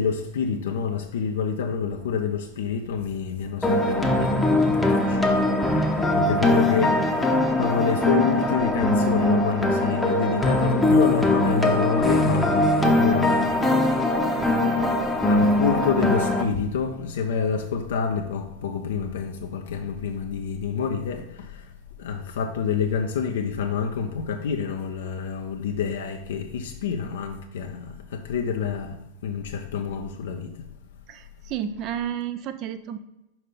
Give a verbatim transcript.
lo spirito, no? La spiritualità, proprio la cura dello spirito mi, mi hanno sempre le sue ultime canzoni quando si il culto dello spirito, se vai ad ascoltarle poco, poco prima, penso qualche anno prima di, di morire, ha fatto delle canzoni che ti fanno anche un po' capire, no? L'idea è che ispirano anche a, a crederla in un certo modo sulla vita. Sì, eh, infatti ha detto